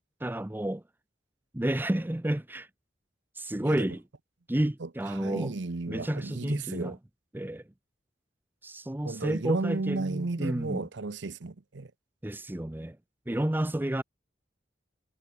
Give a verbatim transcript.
たらもう、ね、すごい、ぎ、あタの、イめちゃくちゃはいいで人生があっすよ。て、その成本当いろ功体んな意験、味うでもうん、楽しいですもんね。ですよね。いろんな遊びが